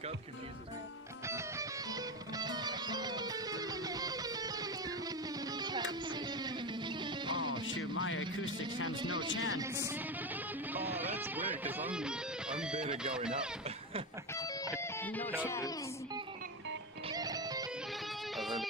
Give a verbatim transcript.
Cup confuses me. Oh shoot, my acoustics has no chance. Oh, that's weird, because I'm, I'm better going up. No chance.